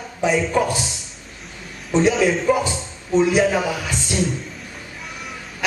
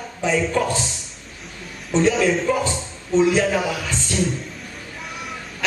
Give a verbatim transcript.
ba écorce. Au lieu d'écorce, au lieu de la racine.